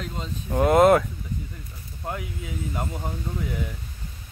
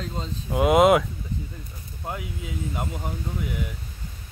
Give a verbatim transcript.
이거 신세계 나왔습니다. 신세계 바위 위에 이 나무 한 그루에